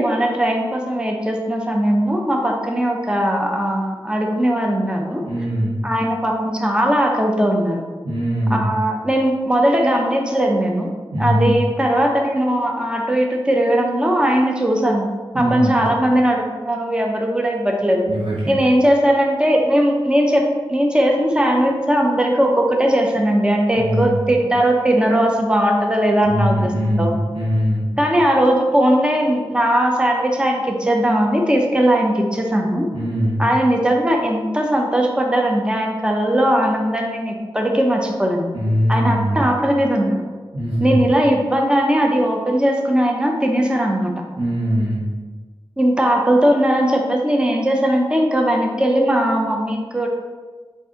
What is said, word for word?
మన ట్రైన్ కోసం వెయిట్ చేస్తున్న సమయంలో మా పక్కనే ఒక ఆహ్, అడుక్కునేవారున్నారు. ఆయన పాపం చాలా ఆకలితో ఉన్నారు. హ్మ్. ఆహ్, నేను మొదట గమనించలేదు నేను. అది హుహు. తర్వాత నేను అటు ఇటు తిరగడంలో ఆయన్ని చూసాను. పాపం హ్మ్. చాలా మందిని అడుగుతున్నాను ఎవరు గూడా ఇవ్వట్లేదు. ఇవ్వట్లేదు. నేనేం చేశానంటే నేను నేను చెప్ నేను చేసిన శాండ్‌విచ్ అందరికి ఒక్కొక్కటే చేశానండి. అంటే ఎక్కువ హ్మ్. తింటారో, తినరో అసలు బావుంటదా లేదా అన్న హ్మ్. ఉద్దేశంతో. హ్మ్. హ్మ్. కానీ ఆ రోజు పోన్లే నా శాండ్‌విచ్ ఆయనకిచ్చేద్దామని తీసుకెళ్ళి ఆయనకిచ్చేసాను. హ్మ్. ఆయన నిజంగా ఎంత సంతోషపడ్డారంటే ఆయన కళ్ళల్లో ఆనందాన్ని నేనిప్పటికీ మర్చిపోలేను. ఆయన అంత హ్మ్. ఆకలి మీద ఉన్నారు. హుహు. నేనిలా ఇవ్వంగానే అది ఓపెన్ చేసుకొని ఆయన తినేసారనమాట. హ్మ్. ఇంత ఆకలితో ఉన్నారని చెప్పేసి నేనేం చేశానంటే ఇంకా వెనక్కెళ్ళి మా మమ్మీకి